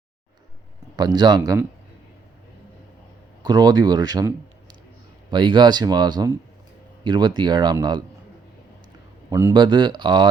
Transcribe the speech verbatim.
பஞ்சாங்கம் குரோதி வருஷம் வைகாசி மாதம் இருபத்தி ஏழாம் நாள் ஒன்பது ஆறு